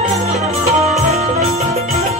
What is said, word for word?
(no speech)